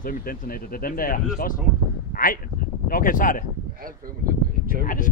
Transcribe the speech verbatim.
Tømme detonator, det er dem der. Nej, okay, så er det. Ja, det